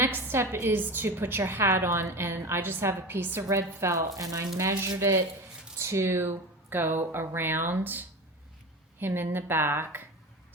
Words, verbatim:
Next step is to put your hat on, and I just have a piece of red felt and I measured it to go around him in the back.